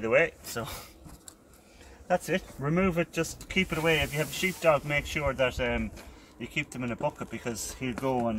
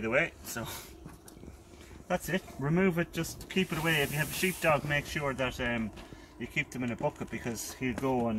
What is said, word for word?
away. So that's it. Remove it, just keep it away. If you have a sheepdog, make sure that um, you keep them in a bucket, because he'll go and